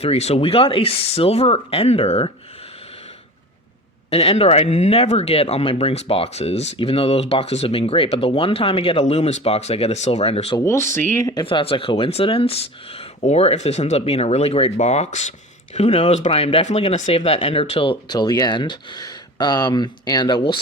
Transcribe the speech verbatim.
three. So we got a Silver Ender. An Ender I never get on my Brinks boxes, even though those boxes have been great. But the one time I get a Loomis box, I get a Silver Ender. So we'll see if that's a coincidence or if this ends up being a really great box. Who knows, but I am definitely going to save that Ender till till the end. Um, and uh, we'll